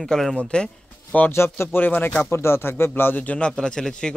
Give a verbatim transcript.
কালারের মধ্যে পর্যাপ্ত পরিমাণে কাপড় দেওয়া থাকবে ব্লাউজের জন্য। আপনারা চাইলে থ্রি